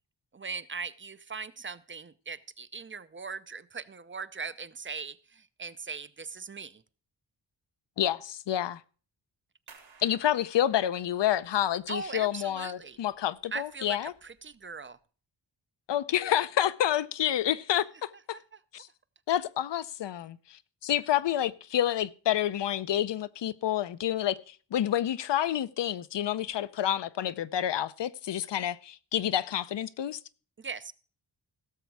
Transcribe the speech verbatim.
when I you find something it in your wardrobe, put in your wardrobe and say and say, "This is me." Yes, yeah. And you probably feel better when you wear it, huh? Like, do you Oh, feel more absolutely. more I comfortable? feel like a Yeah? pretty girl. Okay. Oh, cute. That's awesome. So you probably, like, feel like better, more engaging with people and doing like when when you try new things, do you normally try to put on, like, one of your better outfits to just kinda give you that confidence boost? Yes.